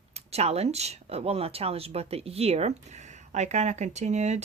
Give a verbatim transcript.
challenge, uh, well, not challenge, but the year, I kind of continued